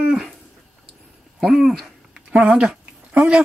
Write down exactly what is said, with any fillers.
ほら、ほら、ほんちゃん、ほんちゃん。